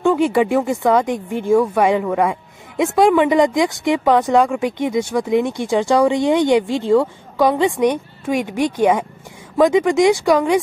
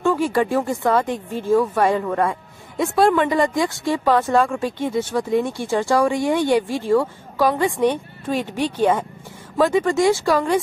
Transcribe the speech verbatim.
की गड्डियों के साथ एक वीडियो वायरल हो रहा है। इस पर मंडल अध्यक्ष के पाँच लाख रुपए की रिश्वत लेने की चर्चा हो रही है। यह वीडियो कांग्रेस ने ट्वीट भी किया है। मध्य प्रदेश कांग्रेस